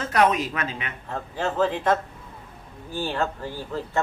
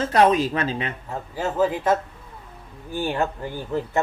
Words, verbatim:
ก็เก่าอีกวันนี่ไหมครับแล้วพอที่ทับนี่ครับนี่เพิ่น